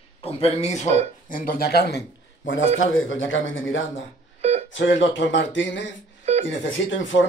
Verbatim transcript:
Con permiso, en doña Carmen. Buenas tardes, doña Carmen de Miranda. Soy el doctor Martínez y necesito informar